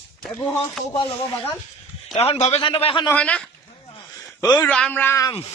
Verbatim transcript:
এখন ভৱেশ এখন নহয় না? ঐ ৰাম ৰাম।